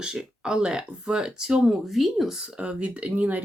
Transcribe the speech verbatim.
Але в цьому Venus від Nina